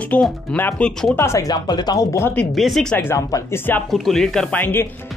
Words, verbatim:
दोस्तों मैं आपको एक छोटा सा एग्जांपल देता हूं, बहुत ही बेसिक सा एग्जांपल, इससे आप खुद को रिलेट कर पाएंगे।